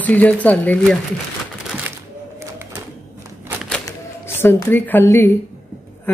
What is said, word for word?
Procedure चाललेली आहे. संत्री खाल्ली